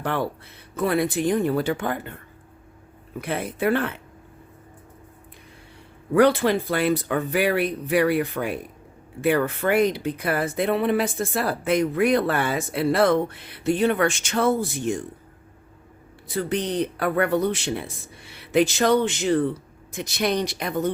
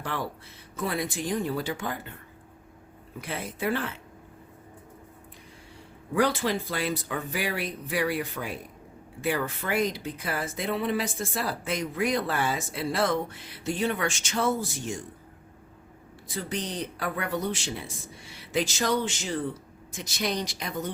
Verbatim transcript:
about going into union with their partner. Okay? They're not. Real twin flames are very, very afraid. They're afraid because they don't want to mess this up. They realize and know the universe chose you to be a revolutionist. They chose you to change evolution.